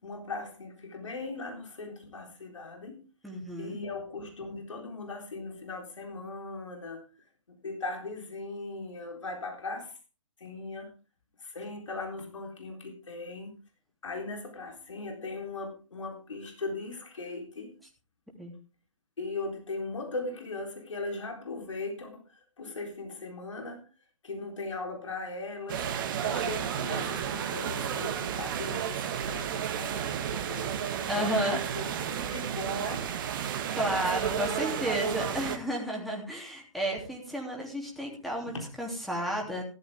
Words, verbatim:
uma pracinha que fica bem lá no centro da cidade. Uhum. E é o costume de todo mundo, assim, no final de semana, de tardezinha, vai pra pracinha, senta lá nos banquinhos que tem. Aí nessa pracinha tem uma, uma pista de skate. Sim. E onde tem um montão de criança que elas já aproveitam por ser fim de semana, que não tem aula para elas. Aham, claro, com certeza. É, fim de semana a gente tem que dar uma descansada,